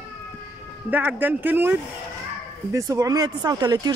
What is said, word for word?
ده عجان كنود ب سبعمية وتسعة وتلاتين